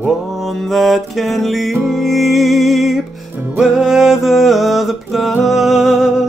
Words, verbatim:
One that can leap and weather the flood.